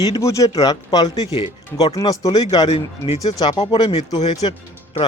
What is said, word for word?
ইট বুঝে ট্রাক পাল্টি খেয়ে ঘটনাস্থলেই গাড়ির নিচে চাপা পড়ে মৃত্যু হয়েছে ট্রাক